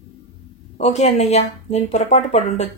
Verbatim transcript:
Okay అన్నయ్య, నేను పొరపాటు పడుండొచ్చు.